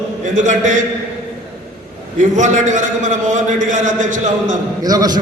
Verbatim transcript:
ఎందుకంటే ఇవాళటి వరకు మన మోహన్ రెడ్డి గారి అధ్యక్షులా ఉన్నారు.